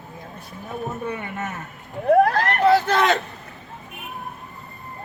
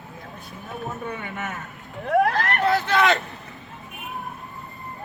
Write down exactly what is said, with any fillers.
சின்ன ஓடுறேன் என்ன